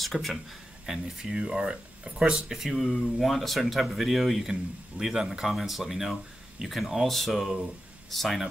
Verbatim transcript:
description. And if you are, of course, if you want a certain type of video, you can leave that in the comments, let me know. You can also sign up